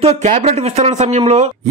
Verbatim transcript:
cabinet విస్తరణ సమయంలో